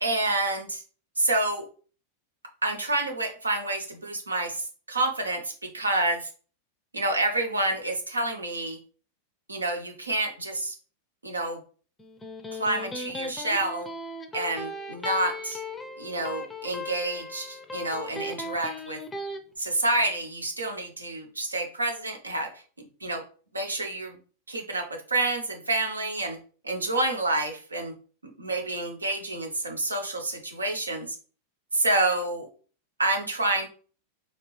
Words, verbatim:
And so I'm trying to w- find ways to boost my s- confidence because, you know, everyone is telling me, you know, you can't just, you know, climb into your shell and not, you know, engage, you know, and interact with society. You still need to stay present, have, you know, make sure you're keeping up with friends and family and enjoying life and maybe engaging in some social situations. So I'm trying